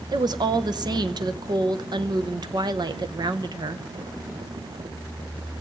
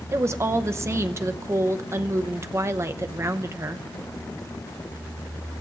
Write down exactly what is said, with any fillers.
It was all the same to the cold, unmoving twilight that rounded her.